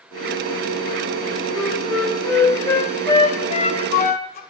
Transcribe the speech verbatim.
(no speech)